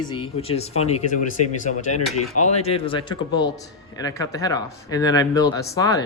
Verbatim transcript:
easy, which is funny because it would have saved me so much energy. All I did was I took a bolt and I cut the head off, and then I milled a slot in.